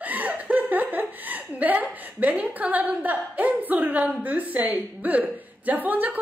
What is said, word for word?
Ben, benim kanalımda en sorulan şey bu. Japonca